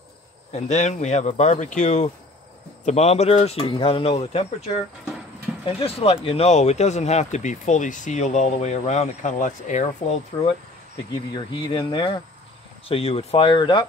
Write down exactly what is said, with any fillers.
And then we have a barbecue thermometer so you can kind of know the temperature. And just to let you know, it doesn't have to be fully sealed all the way around. It kind of lets air flow through it to give you your heat in there. So you would fire it up.